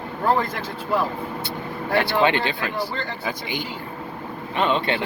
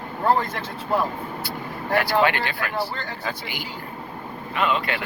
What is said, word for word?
We're always exit twelve. That's and, quite uh, a difference. And, uh, we're exit That's fifteen. eight. Oh, okay.